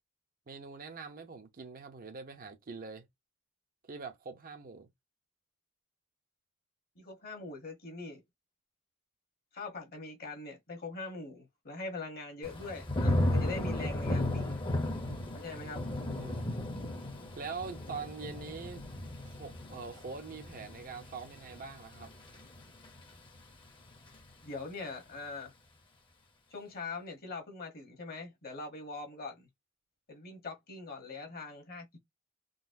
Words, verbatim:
เมนูแนะนำให้ผมกินไหมครับ? ผมจะได้ไปหากินเลย ที่แบบครบ ห้า หมู่ ที่ครบ ห้า หมู่ เธอกินนี่ ข้าวผัดอเมริกันเนี่ยได้ครบ ห้า หมู่ และให้พลังงานเยอะด้วย เธอจะได้มีแรงในการวิ่ง เข้าใจไหมครับ? แล้วตอนเย็นนี้ โค เอ่อ โคชมีแผนในการซ้อมยังไงบ้างอะครับ? เดี๋ยวเนี่ย อ่า ช่วงเช้าเนี่ยที่เราเพิ่งมาถึง ใช่ไหม เดี๋ยวเราไปวอร์มก่อน เป็นวิ่งจ็อกกิงก่อนระยะทาง ห้า กิ